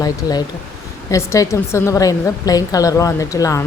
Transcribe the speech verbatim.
ആയിട്ടുള്ളതായിട്ട് next items എന്ന് പറയുന്നത് plain കളറിൽ വന്നിട്ടുള്ളതാണ്.